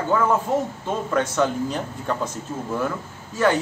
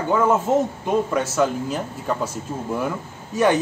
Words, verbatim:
Agora ela voltou para essa linha de capacete urbano e aí